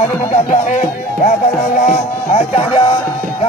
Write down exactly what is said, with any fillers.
Anugerah, ya Allah, ajarnya.